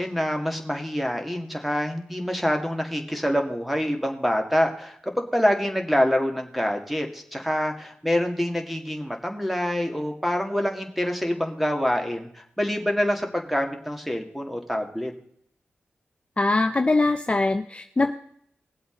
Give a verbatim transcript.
Na mas mahiyain tsaka hindi masyadong nakikisalamuha yung ibang bata kapag palaging naglalaro ng gadgets. Tsaka meron ding nagiging matamlay o parang walang interes sa ibang gawain maliban na lang sa paggamit ng cellphone o tablet. Ah, kadalasan